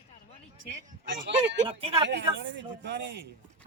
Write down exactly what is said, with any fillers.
નક્કી આપી દો જીતવાની